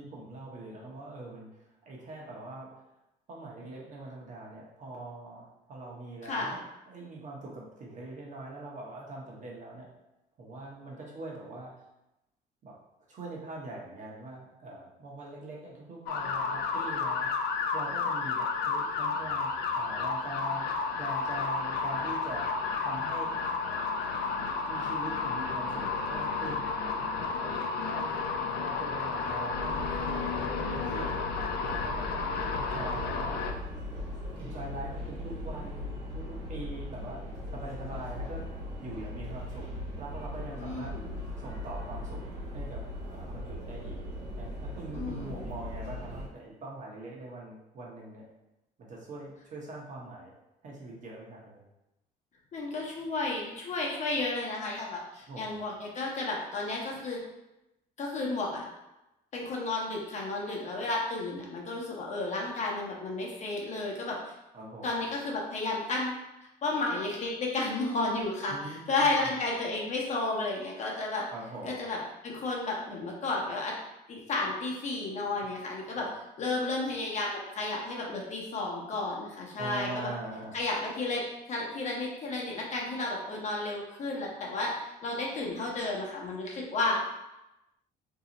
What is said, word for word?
ที่ผมเล่าไปเลยนะครับว่าเออมันไอ้แค่แบบว่าเป้าหมายเล็กๆในวันธรรมดาเนี่ยพอพอเรามีแล้วค่ะเอ้ยมีความสุขกับสิ่งเล็กๆน้อยๆแล้วเราแบบว่าทำสำเร็จแล้วเนี่ยผมว่ามันก็ช่วยแบบว่าแบบช่วยในภาพใหญ่เหมือนกันว่าเอ่อมองวันเล็กๆเนี่ยทุกๆวันเราแฮปปีแล้วเราก็จะมีแบบเฮ้ยทั้งแรงอ่าแรงกายแรงใจในการที่จะทำให้มีชีวิตอย่างมีความสุขเพิ่มขึ้นเฮ้ยเราเราเจอเราก็มีรู้สึก enjoy life ทุกๆวันทุกๆปีแบบว่าสบายๆแล้วก็อยู่อย่างมีความสุขแล้วเราก็ยังอืสามารถมส่งต่อความสุขให้กับเอ่อคนอื่นได้อีกนะแล้วคุณอืคุณหมวกมองยังไงบ้างครับว่าไอ้เป้าหมายเล็กๆในวันวันหนึ่งเนี่ยมันจะช่วยช่วยสร้างความหมายให้ชีวิตเยอะขนาดไหนมันก็ช่วยช่วยช่วยเยอะเลยนะคะอย่างแบบโอ้อย่างหมวกเนี่ยก็จะแบบตอนเนี้ยก็คือก็คือหมวกอะเป็นคนนอนดึกค่ะนอนดึกแล้วเวลาตื่นอะมันก็รู้สึกว่าเออร่างกายมันแบบมันไม่เฟซเลยก็แบบครับผมตอนนี้ก็คือแบบพยายามตั้งเป้าหมายเล็กๆในการนอนอยู่ค่ะอืเพื่อให้ร่างมกายตัวเองไม่โทรมอะไรอย่างเงี้ยก็จะแบบครับผมก็จะแบบเป็นคนแบบเหมือนเมื่อก่อนแบบอ่ะตีสามตีสี่นอนเนี่ยค่ะอันนี้ก็แบบเริ่มเริ่มพยายามแบบขยับให้แบบเหลือตีสองก่อนนะคะอาใช่ก็แบบขยับไปทีละทีละนิดทีละนิดแล้วกันที่เราแบบเออนอนเร็วขึ้นแล้วแต่ว่าเราได้ตื่นเท่าเดิมอะค่ะมันรู้สึกว่า